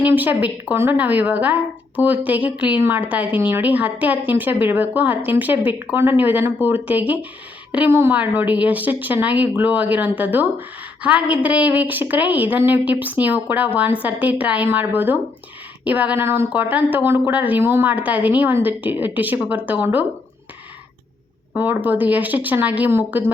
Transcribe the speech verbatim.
ನಿಮಿಷ ಬಿಟ್ಕೊಂಡು ನಾವು ಇವಾಗ ಪೂರ್ತಿಯಾಗಿ ಕ್ಲೀನ್ ಮಾಡ್ತಾ ಇದ್ದೀನಿ ನೋಡಿ. ಹತ್ತು ಹತ್ತು ನಿಮಿಷ ಬಿಡಬೇಕು. ಹತ್ತು ನಿಮಿಷ ಬಿಟ್ಕೊಂಡು ನೀವು ಇದನ್ನು ಪೂರ್ತಿಯಾಗಿ ರಿಮೂವ್ ಮಾಡಿ ನೋಡಿ ಎಷ್ಟು ಚೆನ್ನಾಗಿ ಗ್ಲೋ ಆಗಿರೋಂಥದ್ದು. ಹಾಗಿದ್ದರೆ ವೀಕ್ಷಕರೇ ಇದನ್ನು ಟಿಪ್ಸ್ ನೀವು ಕೂಡ ಒಂದು ಸರ್ತಿ ಟ್ರೈ ಮಾಡ್ಬೋದು. ಇವಾಗ ನಾನು ಒಂದು ಕಾಟನ್ ತೊಗೊಂಡು ಕೂಡ ರಿಮೂವ್ ಮಾಡ್ತಾ ಇದ್ದೀನಿ, ಒಂದು ಟಿಶ್ಯೂ ಪೇಪರ್ ತೊಗೊಂಡು ನೋಡ್ಬೋದು ಎಷ್ಟು ಚೆನ್ನಾಗಿ ಮುಖದ